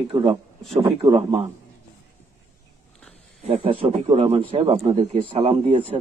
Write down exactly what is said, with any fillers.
Shafiqur Rahman, doctor Shafiqur Rahman সাহেব আপনাদেরকে সালাম দিয়েছেন।